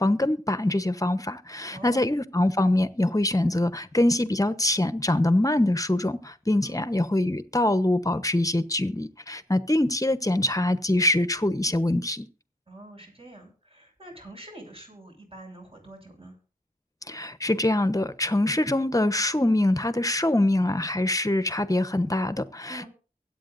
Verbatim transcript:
防根板这些方法。那在预防方面，也会选择根系比较浅、长得慢的树种，并且啊，也会与道路保持一些距离。那定期的检查，及时处理一些问题。哦，是这样。那城市里的树一般能活多久呢？是这样的，城市中的树命，它的寿命啊，还是差别很大的。嗯。